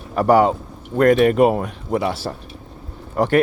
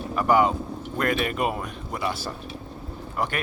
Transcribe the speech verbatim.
about where they're going with our son. Okay?